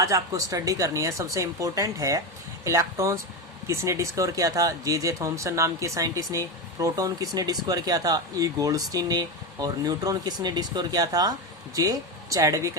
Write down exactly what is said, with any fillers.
आज आपको स्टडी करनी है, सबसे इम्पोर्टेंट है इलेक्ट्रॉन्स किसने डिस्कवर किया था, जे जे थॉमसन नाम के साइंटिस्ट ने। प्रोटॉन किसने डिस्कवर किया था, ई गोल्डस्टीन ने। और न्यूट्रॉन किसने डिस्कवर किया था, जे चैडविक